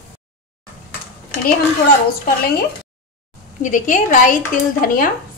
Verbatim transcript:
चलिए हम थोड़ा रोस्ट कर लेंगे। ये देखिए राई, तिल, धनिया